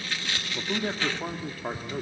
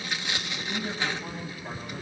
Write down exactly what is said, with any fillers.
Well, who has the funds are